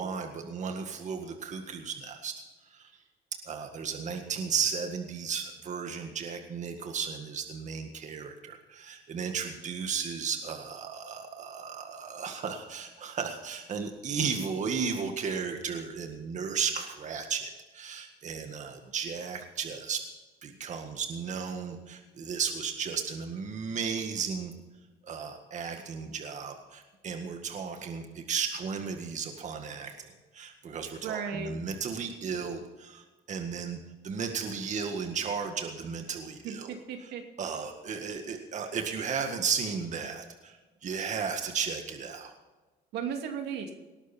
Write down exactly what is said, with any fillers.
why, but The One Who Flew Over the Cuckoo's Nest. Uh, there's a nineteen seventies version. Jack Nicholson is the main character. It introduces uh, an evil, evil character in Nurse Cratchit. And uh, Jack just becomes known. This was just an amazing uh, acting job. And we're talking extremities upon acting, because we're talking right. the mentally ill, and then the mentally ill in charge of the mentally ill. uh, it, it, uh, if you haven't seen that, you have to check it out. When was it released?